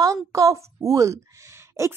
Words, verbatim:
hunk of wool.